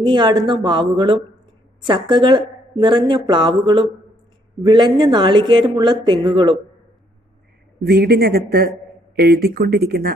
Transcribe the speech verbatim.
തൂങ്ങിയാടുന്ന മാവുകളും ചക്കകൾ നിറഞ്ഞ പ്ലാവുകളും വിളഞ്ഞ നാളികേരമുള്ള തെങ്ങുകളും വീടിനകത്ത് എഴുതിക്കൊണ്ടിരിക്കുന്ന